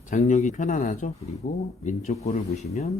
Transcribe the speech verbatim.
장력이 편안하죠. 그리고 왼쪽 거를 보시면